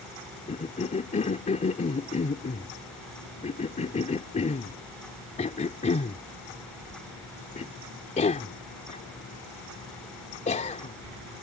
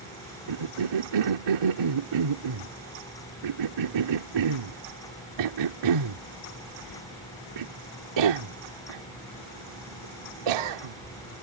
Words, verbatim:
(no speech)